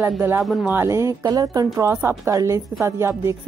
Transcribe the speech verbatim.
अलग गला बनवा लें। कलर कंट्रास्ट आप कर लें इसके साथ, ये आप देख